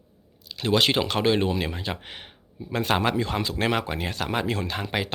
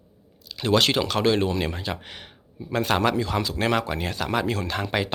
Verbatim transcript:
หรือว่าชีวิตของเขาโดยรวมเนี่ยมันกับมันสามารถมีความสุขได้มากกว่านี้สามารถมีหนทางไป